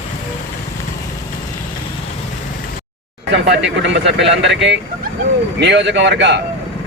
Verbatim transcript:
party కుటుంబ సభ్యులందరికీ, నియోజకవర్గ